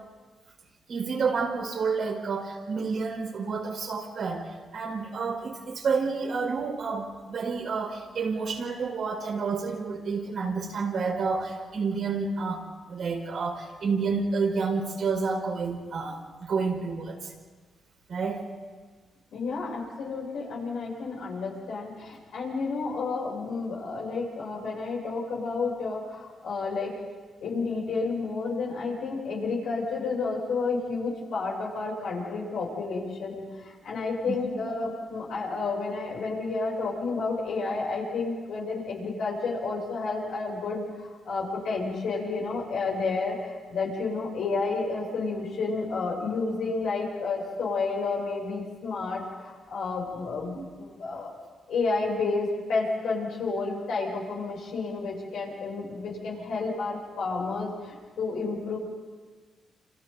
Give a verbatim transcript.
Is he the one who sold like uh, millions worth of software? And uh, it's it's very uh, you know, uh, very uh, emotional to watch, and also you you can understand where the Indian uh, like uh, Indian uh, youngsters are going uh, going towards, right? Yeah, absolutely. I mean, I can understand. And you know, uh, mm, uh, like uh, when I talk about uh, uh, like in detail more, then I think agriculture is also a huge part of our country population. And I think uh, mm, I, uh, when I when we are talking about A I, I I think then agriculture also has a good uh, potential, you know, uh, there, that you know A I uh, solution uh, using like uh, soil or maybe smart uh, um, uh, A I based pest control type of a machine which can um, which can help our farmers to improve.